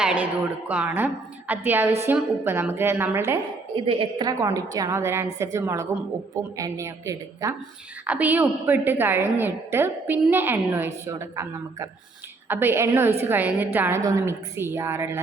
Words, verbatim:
Add ചെയ്ത് കൊടുക്കുകയാണ്. അത്യാവശ്യം ഉപ്പ് നമുക്ക് നമ്മളുടെ ഇത് എത്ര ക്വാണ്ടിറ്റി ആണോ അതിനനുസരിച്ച് മുളകും ഉപ്പും എണ്ണയൊക്കെ എടുക്കുക. അപ്പോൾ ഈ ഉപ്പിട്ട് കഴിഞ്ഞിട്ട് പിന്നെ എണ്ണ ഒഴിച്ച് കൊടുക്കാം നമുക്ക്. അപ്പോൾ എണ്ണ ഒഴിച്ച് കഴിഞ്ഞിട്ടാണ് ഇതൊന്ന് മിക്സ് ചെയ്യാറുള്ളത്.